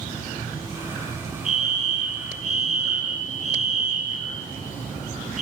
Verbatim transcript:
(no speech)